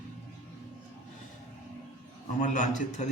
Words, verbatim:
আমার লাঞ্চের থালি